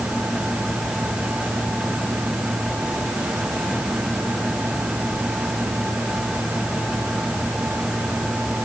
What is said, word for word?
(no speech)